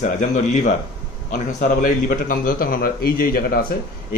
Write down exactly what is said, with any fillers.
যেমন লিভার, অনেক সময় সারা বলে এই লিভারটা টান দিতে, তখন আমরা এই যে এই জায়গাটা আছে